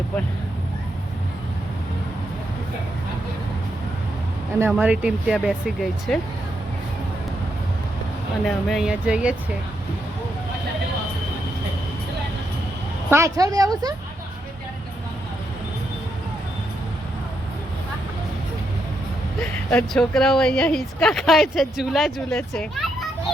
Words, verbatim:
અને અમારી ટીમ ત્યાં બેસી ગઈ છે અને અમે અહીંયા જઈએ છીએ. પાછળ બેવું છે. છોકરાઓ અહીંયા હિંચકા ખાય છે, ઝૂલા ઝૂલે છે.